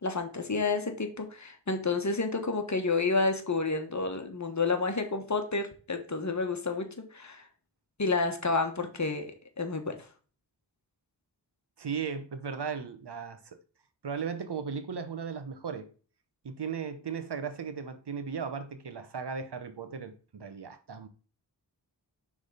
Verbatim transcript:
la fantasía de ese tipo. Entonces siento como que yo iba descubriendo el mundo de la magia con Potter, entonces me gusta mucho. Y la de Azkaban porque es muy buena. Sí, es verdad, el- las- probablemente como película es una de las mejores. Y tiene, tiene esa gracia que te mantiene pillado. Aparte que la saga de Harry Potter en realidad está